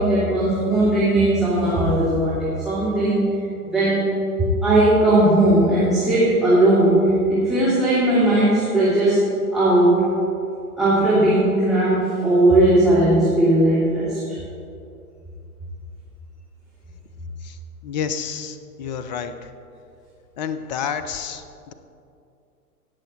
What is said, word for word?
It was wondering someone always wanted something. When I come home and sit alone, it feels like my mind stretches out after being cramped. All silence feel like rest. Yes, you're right. And that's